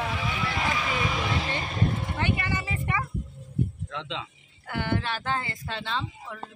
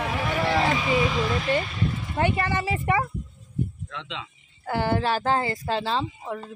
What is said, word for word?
भाई क्या नाम है इसका? राधा। राधा है इसका नाम। और